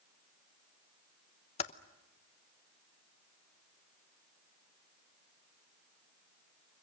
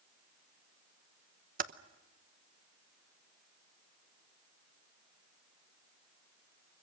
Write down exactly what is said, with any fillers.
(no speech)